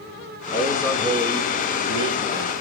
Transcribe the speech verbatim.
All of our holy